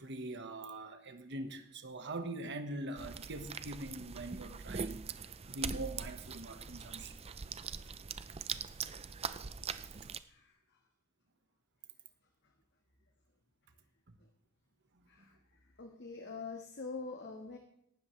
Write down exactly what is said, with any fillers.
pretty uh, evident. So, how do you handle uh, gift giving when you're trying to be more mindful about consumption? Okay, uh, so uh, when